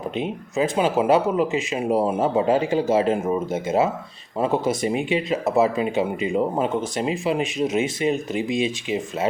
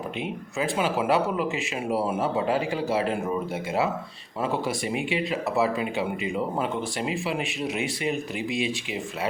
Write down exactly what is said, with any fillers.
ఒకటి ఫ్రెండ్స్, మన కొండాపూర్ లొకేషన్లో ఉన్న బొటానికల్ గార్డెన్ రోడ్ దగ్గర మనకు ఒక సెమీ గేట్ అపార్ట్మెంట్ కమ్యూనిటీలో మనకు ఒక semi furnished resale three BHK flat